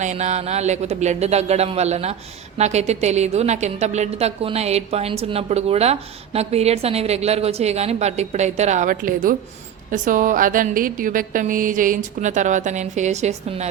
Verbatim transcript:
అయినా లేకపోతే బ్లడ్ తగ్గడం వలన నాకైతే తెలీదు. నాకు ఎంత బ్లడ్ తక్కువ ఉన్నా ఎయిట్ పాయింట్స్ ఉన్నప్పుడు కూడా నాకు పీరియడ్స్ అనేవి రెగ్యులర్గా వచ్చాయి కానీ బట్ ఇప్పుడైతే రావట్లేదు. సో అదండి ట్యూబెక్టమీ చేయించుకున్న తర్వాత నేను ఫేస్ చేస్తున్నది.